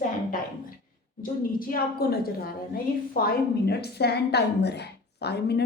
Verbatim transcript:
Sand timer. जो नीचे आपको नज़र आ रहा है ना, ये फाइव मिनट सैंड टाइमर है। Five minute